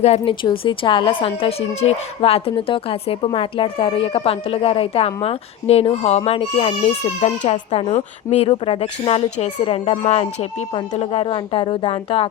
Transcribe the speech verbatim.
గారిని చూసి చాలా సంతోషించి అతనితో కాసేపు మాట్లాడతారు. ఇక పంతులు గారు అయితే, అమ్మ నేను హోమానికి అన్నీ సిద్ధం చేస్తాను, మీరు ప్రదక్షిణాలు చేసి రండమ్మా అని చెప్పి పంతులు గారు అంటారు. దాంతో